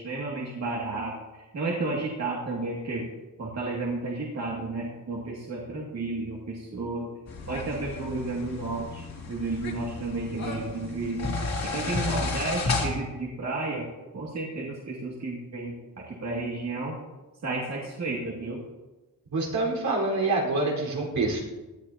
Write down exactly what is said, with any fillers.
extremamente barato, não é tão agitado também, porque Fortaleza é muito agitado, né? João Pessoa é tranquilo, João Pessoa vai também para o Rio Grande do Norte, o Rio Grande do Norte também tem muito incrível. Então aqui no Nordeste, quesito de praia, com certeza as pessoas que vêm aqui para a região saem satisfeitas, viu? Você estava me falando aí agora de João Pessoa.